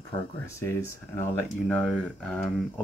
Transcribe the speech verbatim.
progress is, and I'll let you know um,